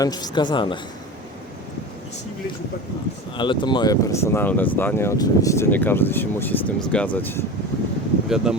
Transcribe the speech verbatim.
Wręcz wskazane. Ale to moje personalne zdanie, oczywiście nie każdy się musi z tym zgadzać. Wiadomo.